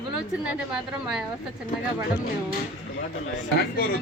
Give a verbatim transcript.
వచ్చిందంటే మాత్రం మా వ్యవస్థ చిన్నగా పడం మేము